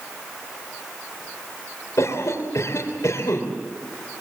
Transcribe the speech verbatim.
(no speech)